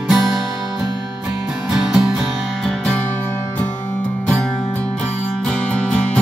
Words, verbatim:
(no speech)